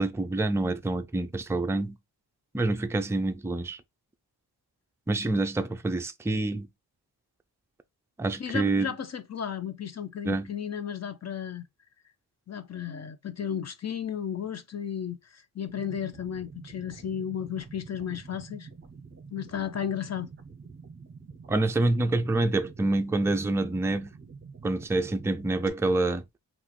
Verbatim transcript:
na Covilhã, não é tão aqui em Castelo Branco, mas não fica assim muito longe. Mas sim, mas acho que dá para fazer ski. Acho E já, já que passei por lá, é uma pista um bocadinho já. pequenina, mas dá para dá para para ter um gostinho, um gosto e, e aprender também, para descer assim uma ou duas pistas mais fáceis, mas está tá engraçado. Honestamente nunca experimentei, porque também quando é zona de neve, quando é assim tempo de neve, aquela,